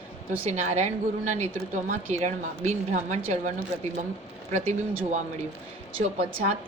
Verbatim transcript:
તો શ્રી નારાયણ ગુરુના નેતૃત્વમાં કેરળમાં બિન બ્રાહ્મણ ચળવળનું પ્રતિબંધ પ્રતિબિંબ જોવા મળ્યું. જો પછાત